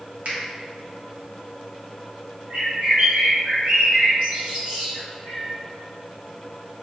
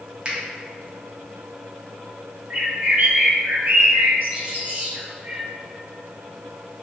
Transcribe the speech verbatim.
(no speech)